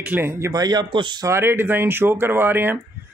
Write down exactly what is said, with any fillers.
देख लें, ये भाई आपको सारे डिज़ाइन शो करवा रहे हैं।